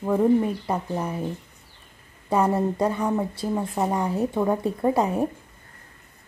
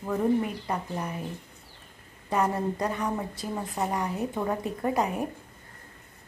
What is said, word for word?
वरून मीठ टाकलं आहे. त्यानंतर हा मच्छी मसाला आहे, थोडा तिखट आहे.